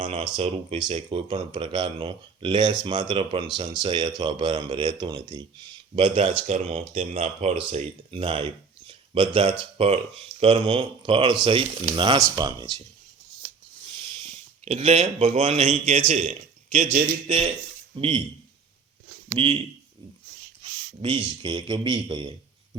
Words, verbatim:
આના સ્વરૂપ વિશે કોઈ પણ પ્રકારનો લેશ માત્ર પણ સંશય અથવા ભરમ રહેતું નથી. બધા જ કર્મો તેમના ફળ સહિત નાય બધા જ ફળ કર્મો ફળ સહિત નાશ પામે છે. એટલે ભગવાન અહીં કહે છે કે જે રીતે બી બી બીજ કહીએ કે બી કહીએ